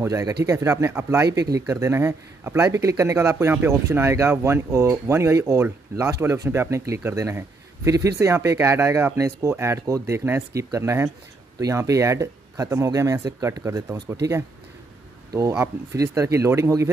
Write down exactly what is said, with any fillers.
हो जाएगा। ठीक है, फिर आपने अप्लाई पे क्लिक कर देना है। अप्लाई पे क्लिक करने के बाद आपको यहाँ पे ऑप्शन आएगा one one UI all, last वाले ऑप्शन पे आपने क्लिक कर देना है। फिर फिर से यहाँ पे एक ऐड आएगा, आपने इसको ऐड को देखना है, स्किप करना है। तो यहाँ पे ऐड खत्म हो गया, मैं यहाँ से कट कर देता हूँ उसको। ठीक है, तो आप फिर इस तरह की लोडिंग होगी।